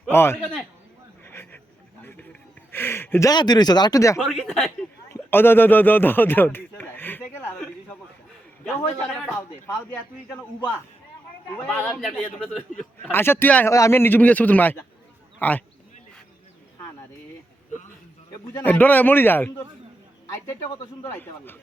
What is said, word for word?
জায়গা তুই রইছ আরেকটু দিয়া ও দাও দাও দাও দাও দাও আচ্ছা তুই আয় আমি নিজে মিগে ছবি তুলমাই আয় ডরে মরি যার আইতে কত সুন্দর আইতে পারলাম